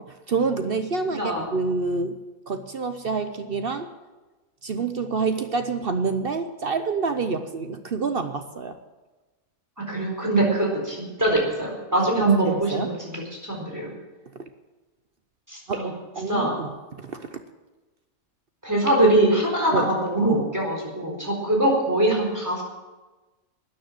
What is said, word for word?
저는 근데 희한하게 야, 그 거침없이 하이킥이랑 지붕 뚫고 하이킥까지는 봤는데 짧은 다리 역습인가 그건 안 봤어요. 아, 그래요? 근데 그것도 진짜 재밌어요. 나중에 아, 진짜 한번 보시는 거 재밌어요? 진짜 추천드려요. 아, 진짜, 진짜 오. 대사들이 하나하나가 너무 웃겨가지고 저 그거 거의 한 다섯